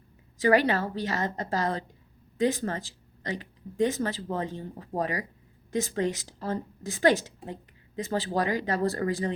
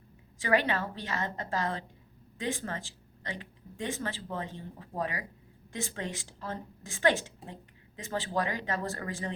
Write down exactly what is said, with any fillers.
So right now we have about this much, like this much volume of water displaced on displaced, like this much water that was originally